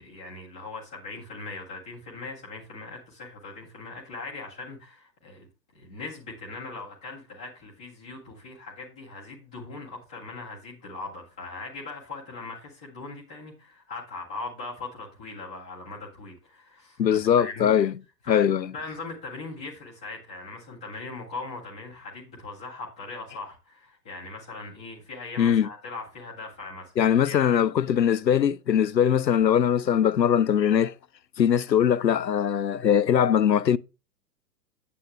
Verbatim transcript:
يعني اللي هو سبعين في المية وتلاتين في المية، سبعين في المية أكل صحي وتلاتين في المية أكل عادي، عشان آه، نسبة إن أنا لو أكلت أكل فيه زيوت وفيه الحاجات دي هزيد دهون أكتر ما أنا هزيد العضل. فهاجي بقى في وقت لما أخس الدهون دي تاني هتعب، هقعد بقى فترة طويلة بقى على مدى طويل. بالظبط، فاهمني؟ ايوه ايوه فأكيد ايوه. بقى نظام التمرين بيفرق ساعتها. يعني مثلا تمارين المقاومة وتمارين الحديد بتوزعها بطريقة صح. يعني مثلا إيه، في أيام مثلا امم هتلعب فيها دفع مثلا، يعني في مثلا أيام. لو كنت بالنسبه لي بالنسبه لي مثلا لو انا مثلا بتمرن تمرينات، في ناس تقول لك لا، آه، آه، العب مجموعتين